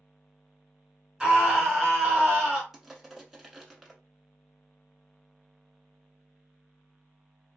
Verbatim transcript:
Ah!